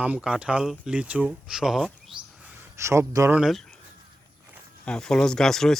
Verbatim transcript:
আম, কাঁঠাল, লিচু সহ সব ধরনের ফলজ গাছ রয়েছে।